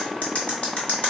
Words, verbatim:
(no speech)